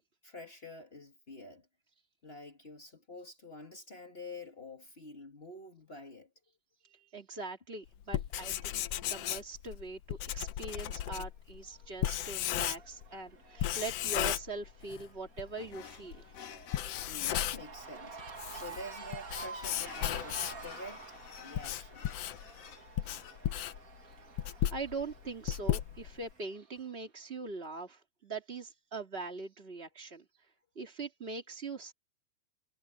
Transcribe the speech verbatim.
Pressure is weird. Like you're supposed to understand it or feel moved by it. Exactly, but I think the best way to experience art is just to relax and let yourself feel whatever you feel. Mm, that makes sense. So there's no pressure to have a correct reaction. I don't think so. If a painting makes you laugh, that is a valid reaction. If it makes you